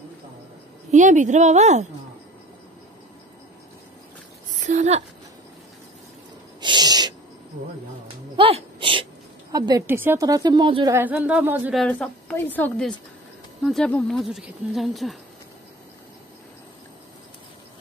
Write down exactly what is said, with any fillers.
यहाँ भित्र बाबा साला अब भेटिसक्यो तर चाहिँ मजुर आएछ नि त मजुर आएर सबै सक्दैछ म चाहिँ अब मजुर खेद्न जान्छु